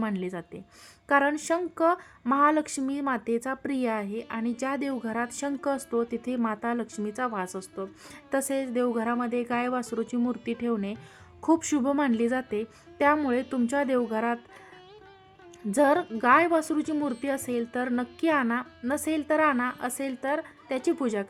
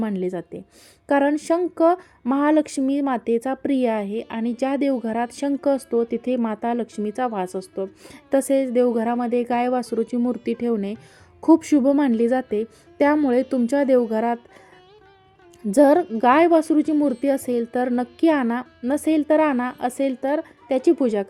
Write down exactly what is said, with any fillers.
मानले जाते, कारण शंख महालक्ष्मी मातेचा प्रिय आहे आणि ज्या देवघरात शंख असतो तिथे माता लक्ष्मीचा वास असतो. तसेच देवघरामध्ये गाय वासरूची मूर्ती ठेवणे खूप शुभ मानले जाते. त्यामुळे तुमच्या देवघरात जर गाय वासरूची मूर्ती असेल तर नक्की आणा, नसेल तर आणा, असेल तर त्याची पूजा करा.